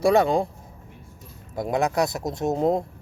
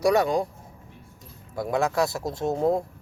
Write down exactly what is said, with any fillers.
Ito lang oh. Pag malakas sa konsumo,